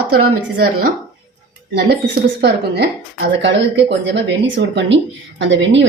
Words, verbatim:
பாத்திரம் மிக்சி ஜார்லாம் நல்ல பிசு பிசுப்பாக இருக்குங்க. அதை கழுவுறதுக்கு கொஞ்சமாக வெந்நீர் சூடு பண்ணி அந்த வெந்நீர்